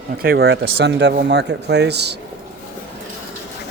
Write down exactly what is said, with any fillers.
Okay, we're at the Sun Devil Marketplace.